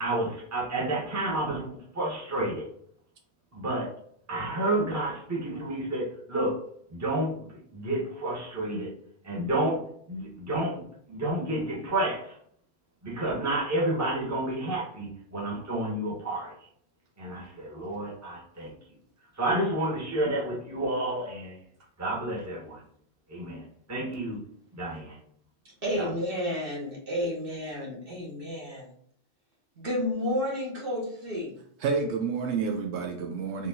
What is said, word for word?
I was, I, at that time, I was frustrated, but I heard God speaking to me. He said, look, don't get frustrated and don't, don't, don't get depressed, because not everybody's going to be happy when I'm throwing you a party. And I said, Lord, I thank you. So I just wanted to share that with you all, and God bless everyone. Amen. Thank you, Diane. Amen. Amen. Amen. Good morning, Coach C. Hey, good morning, everybody. Good morning.